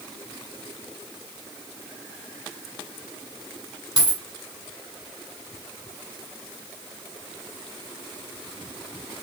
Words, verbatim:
(no speech)